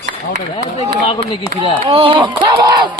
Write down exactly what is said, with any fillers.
মাগুর নাকি ছিল ও